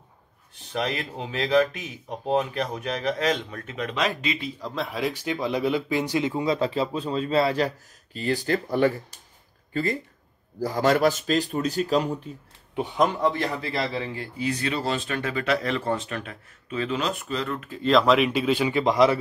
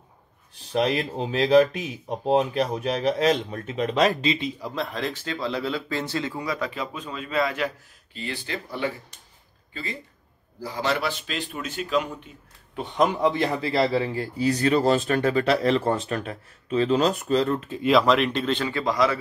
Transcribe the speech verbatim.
Sine omega T upon क्या हो जाएगा L multiplied by D T. अब मैं हर एक स्टेप अलग अलग पेन से लिखूंगा ताकि आपको समझ में आ जाए कि ये स्टेप अलग है, क्योंकि हमारे पास स्पेस थोड़ी सी कम होती है। तो हम अब यहाँ पे क्या करेंगे, ई जीरो कॉन्स्टेंट है बेटा, एल कॉन्स्टेंट है, तो ये दोनों स्क्वायर रूट के, ये हमारे इंटीग्रेशन के बाहर